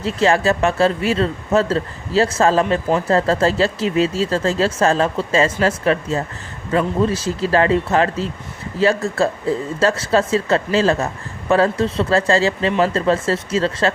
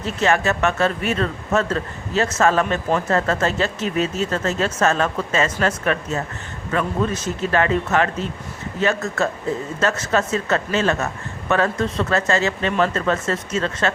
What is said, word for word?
जी की आज्ञा पाकर वीरभद्र यज्ञशाला में पहुंचा तथा यज्ञ की वेदी तथा यज्ञशाला को तहस नहस कर दिया। भृगु ऋषि की दाढ़ी उखाड़ दी। यज्ञ दक्ष का सिर कटने लगा, परंतु शुक्राचार्य अपने मंत्र बल से उसकी रक्षा